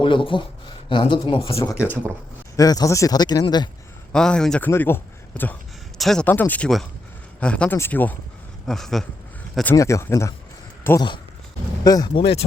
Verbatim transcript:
올려놓고 안전통로 가지러 갈게요. 참고로 네, 다섯 시 다 됐긴 했는데 아 이거 이제 그늘이고 그렇죠. 차에서 땀 좀 식히고요. 아, 땀 좀 식히고 아, 그, 정리할게요. 연장 더워 더워 네, 몸에